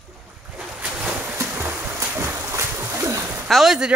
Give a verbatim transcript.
How is it?